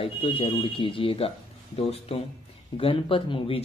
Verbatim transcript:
Like तो ज़रूर कीजिएगा। दोस्तों, गणपत मूवी